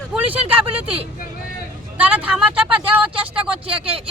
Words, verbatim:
পুলিশের গাফিলতি, তারা ধামাচাপা দেওয়ার চেষ্টা করছে।